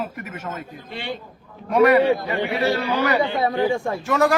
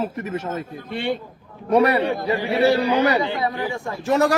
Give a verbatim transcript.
মুক্তি দিবে সবাইকে। মোমেন জনগণ